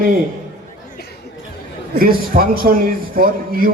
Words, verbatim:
This function is for you.